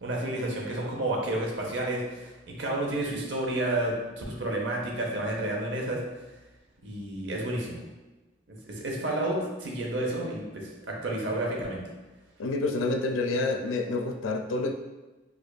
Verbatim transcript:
una civilización que son como vaqueros espaciales y cada uno tiene su historia, sus problemáticas, te vas enredando en esas y es buenísimo. Es, es, es Fallout siguiendo eso y pues actualizado gráficamente. A mí personalmente en realidad me, me gusta todo lo